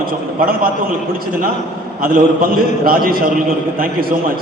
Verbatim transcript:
இந்த படம் பார்த்து உங்களுக்கு பிடிச்சதுன்னா அதில் ஒரு பங்கு ராஜேஷ் அவர்களுக்கு இருக்குது. Thank you so much.